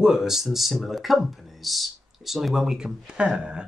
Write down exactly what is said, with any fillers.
worse than similar companies. It's only when we compare